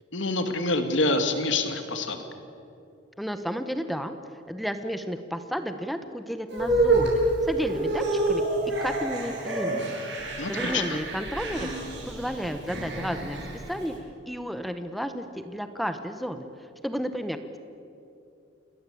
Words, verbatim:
Ну, например, для смешанных посадок. На самом деле, да. Для смешанных посадок грядку делят на зоны с отдельными датчиками и капельными линиями. Отлично. Современные контроллеры позволяют задать разное расписание и уровень влажности для каждой зоны, чтобы, например,